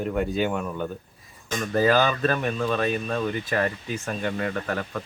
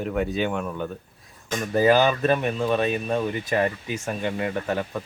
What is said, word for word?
ഒരു പരിചയമാണുള്ളത്. ഒന്ന് ദയാർദ്രം എന്ന് പറയുന്ന ഒരു ചാരിറ്റി സംഘടനയുടെ തലപ്പത്ത്